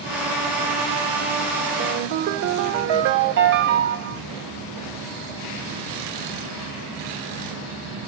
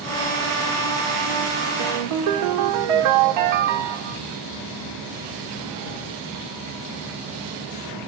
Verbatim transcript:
(no speech)